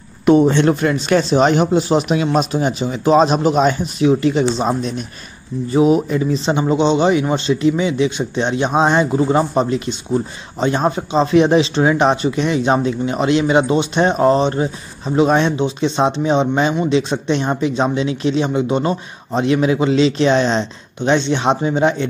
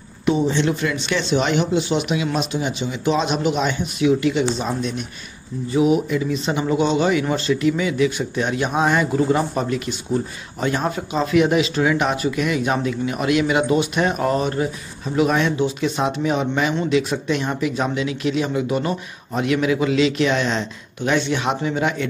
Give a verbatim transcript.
तो hello friends, कैसे हो? आई होप लोग स्वस्थ होंगे, मस्त होंगे, अच्छे होंगे। तो आज हम लोग आए हैं सीओटी का एग्ज़ाम देने, जो एडमिशन हम लोग का होगा यूनिवर्सिटी में, देख सकते हैं। और यहाँ है गुरुग्राम पब्लिक स्कूल, और यहाँ पे काफ़ी ज़्यादा स्टूडेंट आ चुके हैं एग्ज़ाम देखने। और ये मेरा दोस्त है और हम लोग आए हैं दोस्त के साथ में, और मैं हूँ, देख सकते हैं यहाँ पे एग्ज़ाम देने के लिए हम लोग दोनों। और ये मेरे को लेके आया है। तो गाइस, ये हाथ में मेरा